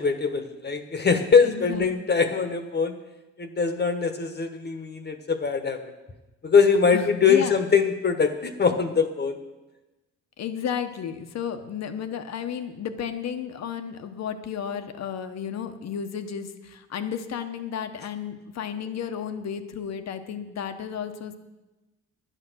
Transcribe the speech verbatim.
debatable. Like spending time on your phone, it does not necessarily mean it's a bad habit because you might be doing Yeah, something productive on the phone. exactly. So, n- matlab- I mean, depending on what your, uh, you know, usage is, understanding that and finding your own way through it, I think that is also